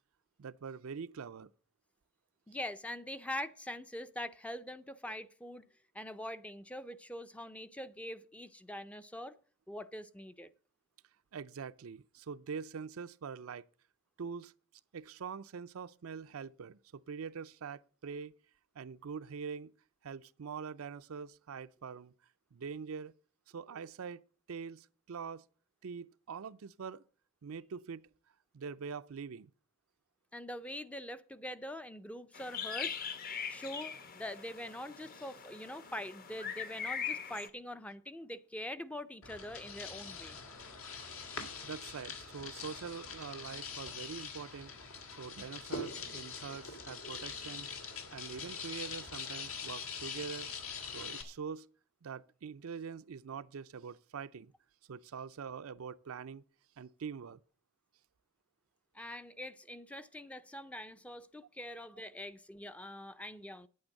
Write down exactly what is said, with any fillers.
that were very clever. Yes, and they had senses that helped them to find food and avoid danger, which shows how nature gave each dinosaur what is needed. Exactly. So their senses were like tools. A strong sense of smell helped. So predators track prey, and good hearing helped smaller dinosaurs hide from danger. So eyesight, tails, claws, teeth, all of these were made to fit their way of living. And the way they lived together in groups or herds show that they were not just for you know fight they, they were not just fighting or hunting, they cared about each other in their own way. That's right. So social uh, life was very important. So dinosaurs in herds had protection, and even predators sometimes work together. So it shows that intelligence is not just about fighting. So it's also about planning and teamwork. And it's interesting that some dinosaurs took care of their eggs y- uh, and young.